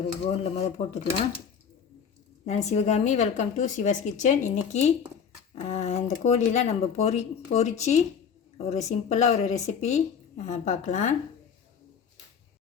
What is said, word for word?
போனில் முதல் போட்டுக்கலாம். நான் Sivakami, welcome to Siva's kitchen. இன்றைக்கி இந்த கோழியெலாம் நம்ம பொரி பொரித்து ஒரு சிம்பிளாக ஒரு ரெசிபி பார்க்கலாம்.